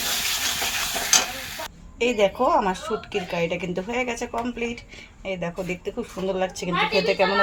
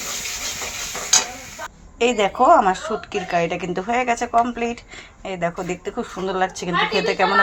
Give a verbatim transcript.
এই দেখো আমার শুটকির কারিটা কিন্তু হয়ে গেছে কমপ্লিট। এই দেখো দেখতে খুব সুন্দর লাগছে, কিন্তু খেতে কেমন